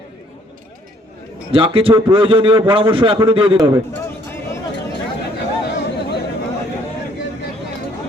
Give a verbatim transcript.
যা কিছু প্রয়োজনীয় পরামর্শ এখনই দিয়ে দিতে হবে।